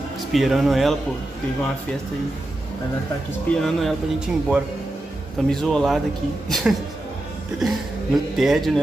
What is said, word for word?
Esperando ela, pô. Teve uma festa aí. Mas nós tá aqui esperando ela pra gente ir embora. Estamos isolados aqui. No tédio, né?